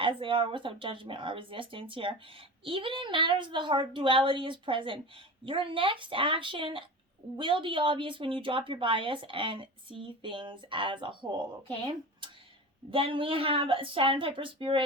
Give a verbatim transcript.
as they are without judgment or resistance here. Even in matters of the heart, duality is present. Your next action will be obvious when you drop your bias and see things as a whole, okay? Then we have Sandpiper Spirit.